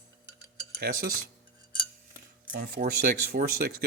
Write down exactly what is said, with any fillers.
Passes. one four six four six.